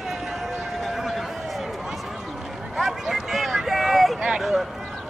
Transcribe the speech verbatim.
Happy your neighbor day!